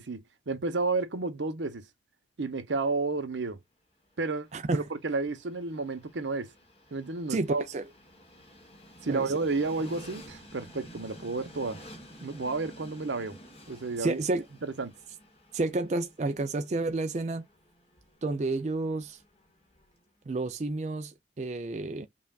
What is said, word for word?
sí. La he empezado a ver como dos veces y me he quedado dormido. Pero, pero porque la he visto en el momento que no es. ¿Sí me entiendes? No he Sí, puede estado. ser, Si la puede veo ser. de día o algo así, perfecto, me la puedo ver toda. Me voy a ver cuándo me la veo. Pues sería Si, si, interesante. si alcanzas- alcanzaste a ver la escena donde ellos, los simios, eh,